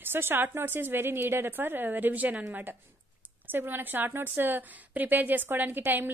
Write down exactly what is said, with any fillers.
So short notes is very needed for revision అనమాట. So ఇప్పుడు మనకు షార్ట్ నోట్స్ ప్రిపేర్ చేసుకోవడానికి టైం